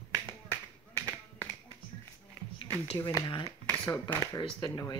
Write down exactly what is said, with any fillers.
I'm doing that so it buffers the noise.